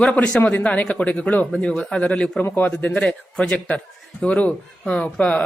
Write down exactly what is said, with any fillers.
ಇವರ ಪರಿಶ್ರಮದಿಂದ ಅನೇಕ ಕೊಡುಗೆಗಳು ಬಂದಿವೆ. ಅದರಲ್ಲಿ ಪ್ರಮುಖವಾದದ್ದೆಂದರೆ ಪ್ರೊಜೆಕ್ಟರ್. ಇವರು